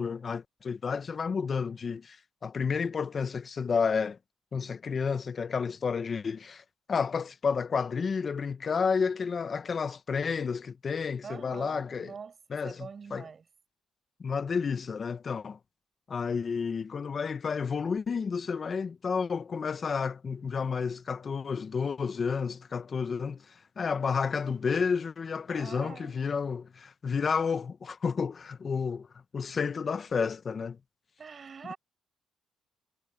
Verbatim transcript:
a tua idade, você vai mudando de... A primeira importância que você dá é quando você é criança, que é aquela história de ah, participar da quadrilha, brincar, e aquela, aquelas prendas que tem, que você vai lá, Ah, ganha, nossa, né? isso é bom Você vai demais. uma delícia, né? Então, aí quando vai, vai evoluindo, você vai, então, começa com já mais catorze, doze anos, catorze anos, é a barraca do beijo e a prisão que Ah, vira o, vira o, o, o, o centro da festa, né?